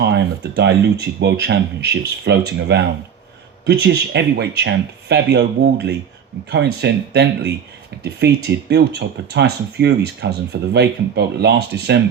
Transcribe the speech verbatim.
time of the diluted World Championships floating around. British heavyweight champ Fabio Wardley coincidentally had defeated Bill Topper, Tyson Fury's cousin, for the vacant belt last December.